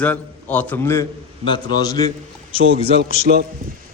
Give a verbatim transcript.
Güzel, atımlı, metrajlı, çok güzel kuşlar.